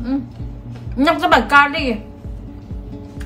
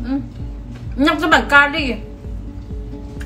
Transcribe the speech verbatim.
Ừ. Nhắc cho bản ca đi.